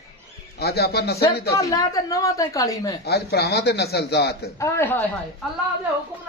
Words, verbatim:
ਅੱਜ ਆਪਾਂ ਨਸਲ ਨਹੀਂ ਦੱਸੀ ਲੈ ਤੇ ਨਵਾਂ ਤੇ ਕਾਲੀ ਮੈਂ ਅੱਜ ਭਰਾਵਾਂ ਤੇ ਨਸਲ ਜ਼ਾਤ ਆਏ ਹਾਏ ਹਾਏ ਅੱਲਾਹ ਦੇ ਹੁਕਮ